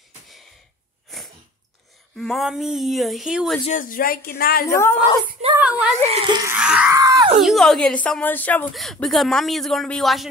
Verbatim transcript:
Mommy, he was just drinking out of the no, phone. No, I wasn't. You gonna get in so much trouble because mommy is gonna be watching.